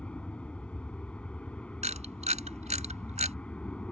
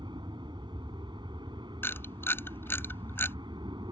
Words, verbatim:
(no speech)